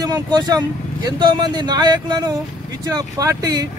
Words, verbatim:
కోసం ఎంతో మంది నాయకులను ఇచ్చిన పార్టీ